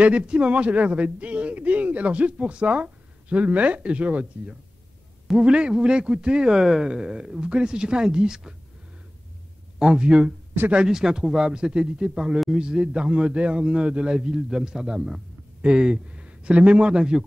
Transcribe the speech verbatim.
Il y a des petits moments, j'aime bien, ça fait ding, ding. Alors juste pour ça, je le mets et je le retire. Vous voulez, vous voulez écouter, euh, vous connaissez, j'ai fait un disque en vieux. C'est un disque introuvable. C'est édité par le musée d'art moderne de la ville d'Amsterdam. Et c'est les mémoires d'un vieux